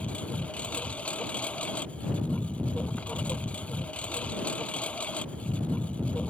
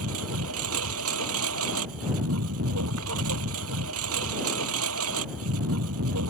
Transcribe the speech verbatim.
(no speech)